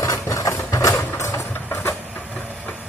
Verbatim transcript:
(no speech)